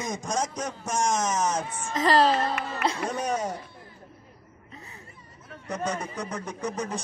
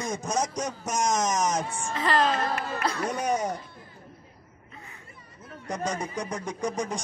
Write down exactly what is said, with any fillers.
धड़केबाज kabaddi kabaddi kabaddi